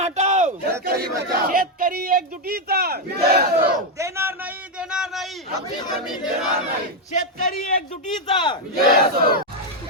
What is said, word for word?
हटाव शेतकरी बचाव शेतकरी एकजुटीचा देणार नाही देणार नाही शेतकरी एकजुटीचा